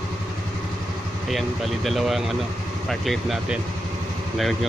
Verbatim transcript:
Ayan, bali dalawang ano, park light natin. Nalagyan